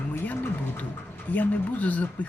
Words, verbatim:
Я не буду. Я не буду запихати.